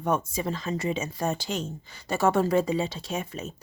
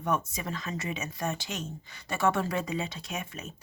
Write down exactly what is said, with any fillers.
Vault seven hundred thirteen. The goblin read the letter carefully.